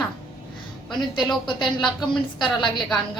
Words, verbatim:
म्हणून ते लोक त्यांना कमेंट्स करायला लागले गाणं